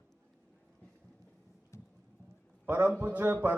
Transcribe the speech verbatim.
परम पूज्य